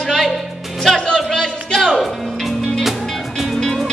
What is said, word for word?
Right? Touch those rights, let's go!